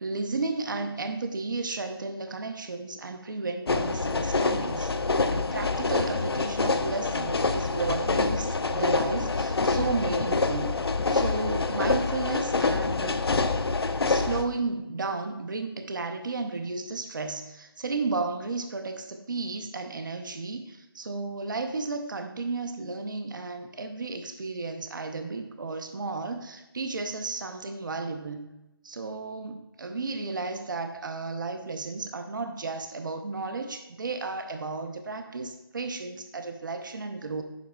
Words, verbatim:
Listening and empathy strengthen the connections and prevent misunderstandings. Practical application of lesson is what makes the life so meaningful. So, mindfulness and slowing down bring a clarity and reduce the stress. Setting boundaries protects the peace and energy. So, life is like continuous learning, and every experience, either big or small, teaches us something valuable. So, uh, we realize that uh, life lessons are not just about knowledge, they are about the practice, patience, reflection, and growth.